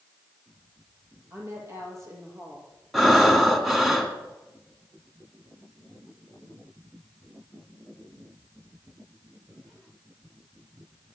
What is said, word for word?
I met Alice in the hall.